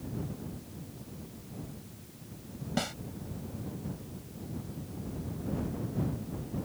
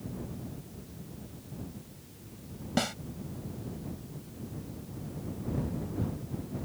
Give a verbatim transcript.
(no speech)